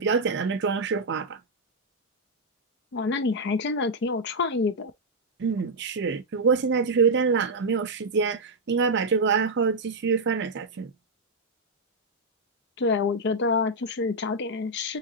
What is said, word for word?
比较简单的装饰花吧。哇，那你还真的挺有创意的。嗯，是，只不过现在就是有点懒了，没有时间，应该把这个爱好继续发展下去。对，我觉得就是找点事